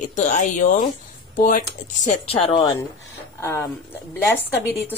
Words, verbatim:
Ito ay yung pork chicharon. Um, blessed kami dito